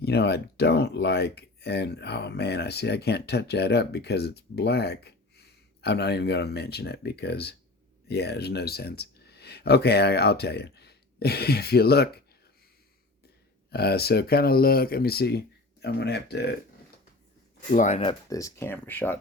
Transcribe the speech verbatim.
You know, I don't like, and oh man, I see I can't touch that up because it's black. I'm not even going to mention it because, yeah, there's no sense. Okay, I, I'll tell you. If you look, uh, so kind of look, let me see. I'm going to have to line up this camera shot